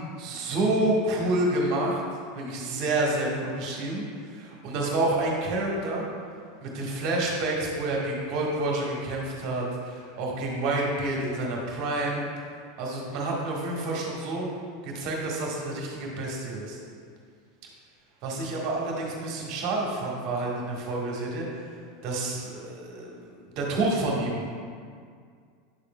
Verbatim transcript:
so cool gemacht, wirklich sehr, sehr gut geschrieben. Und das war auch ein Charakter mit den Flashbacks, wo er gegen Gold Roger gekämpft hat, auch gegen Whitebeard in seiner Prime. Also man hat mir auf jeden Fall schon so gezeigt, dass das eine richtige Bestie ist. Was ich aber allerdings ein bisschen schade fand, war halt in der Folgeserie, dass äh, der Tod von ihm